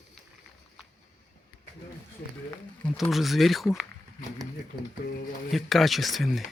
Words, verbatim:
Он тоже сверху. Як качественный.